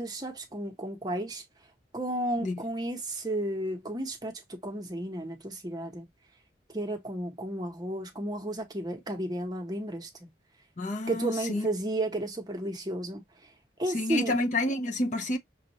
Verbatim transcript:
Sabes com, com quais? Com, Diz. com, esse, com esses pratos que tu comes aí na, na tua cidade, que era com, com o arroz, como o arroz à quibe- cabidela, lembras-te? Que a Ah, tua mãe sim. fazia, que era super delicioso. É Sim, aí assim, também têm, assim parecido.